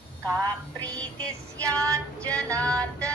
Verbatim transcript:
का प्रीति स्यात् जनार्दन